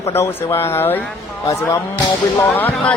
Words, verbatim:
và đâu sẽ qua hơi và sẽ vào một video hết